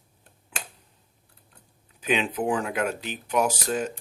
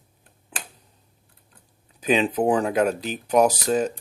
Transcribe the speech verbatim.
pin four, and I got a deep faucet.